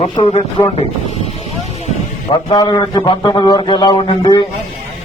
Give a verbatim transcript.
గుర్తులు తెచ్చుకోండి. పద్నాలుగు నుంచి పంతొమ్మిది వరకు ఎలా ఉండింది,